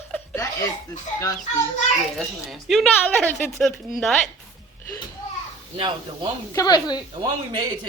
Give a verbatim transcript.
That is disgusting. Yeah, that's nasty. You're not allergic to nuts? No, the one we Come here, sweet. The one we made